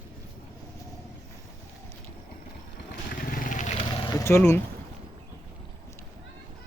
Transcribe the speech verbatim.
চলুন